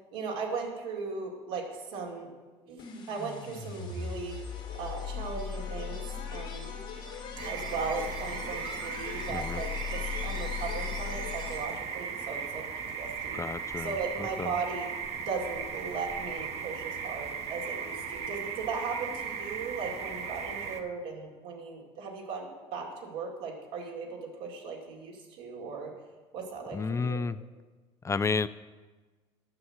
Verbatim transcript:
You know, I went through like some, I went through some really uh, challenging things um, as well in twenty twenty-three that like just I'm recovering from it psychologically, so it's like P T S D. Gotcha. So like my okay. body doesn't let me push as hard as it used to. Did, did that happen to you? Like when you got injured and when you, have you gone back to work? Like are you able to push like you used to, or what's that like for you? Mm, I mean,